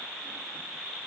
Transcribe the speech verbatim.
(no speech)